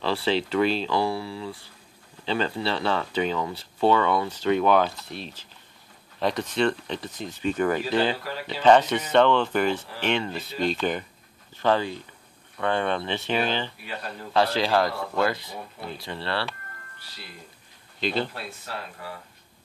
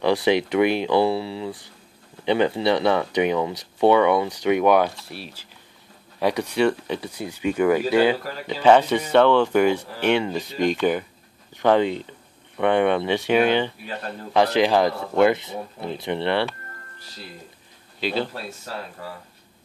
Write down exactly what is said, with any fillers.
I'll say three ohms. I mean, not not three ohms. Four ohms, three watts each. I could see I could see the speaker right there. The passive subwoofer is in the speaker. It's probably right around this area. I'll show you how it works. Let me turn it on. Here you go.